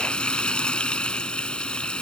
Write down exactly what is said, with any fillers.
(no speech)